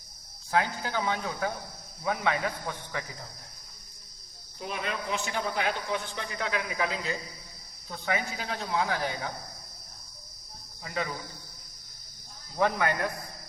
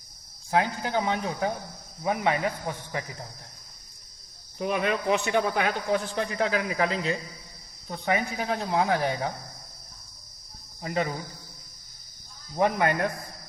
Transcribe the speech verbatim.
Sine theta का मान जो होता है one minus cos square theta होता है। तो अगर कॉस थीटा पता है तो कॉस स्क्वायर थीटा अगर निकालेंगे तो साइन थीटा का जो मान आ जाएगा अंडर रूट वन माइनस